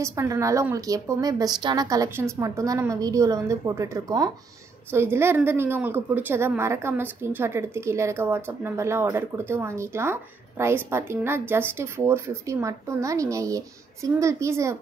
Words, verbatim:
Use பண்ணுறனால உங்களுக்கு எப்போவுமே பெஸ்ட்டான கலெக்ஷன்ஸ் மட்டும்தான் நம்ம வீடியோவில் வந்து போட்டுட்ருக்கோம். ஸோ இதில் இருந்து நீங்கள் உங்களுக்கு பிடிச்சதை மறக்காமல் ஸ்க்ரீன்ஷாட் எடுத்து கீழே இருக்க வாட்ஸ்அப் நம்பரில் ஆர்டர் கொடுத்து வாங்கிக்கலாம். ப்ரைஸ் பார்த்திங்கன்னா ஜஸ்ட்டு ஃபோர் ஃபிஃப்டி மட்டும்தான். நீங்கள் சிங்கிள் பீஸ்